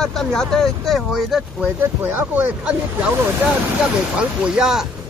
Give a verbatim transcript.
等下这这回的腿，这腿还可以看你条路，这这没反悔呀。